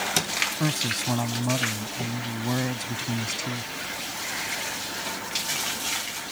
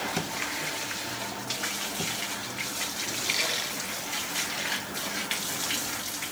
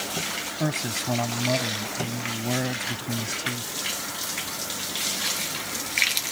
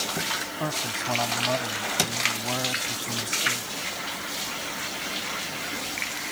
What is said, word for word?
versus when I'm muttering in the words between the two.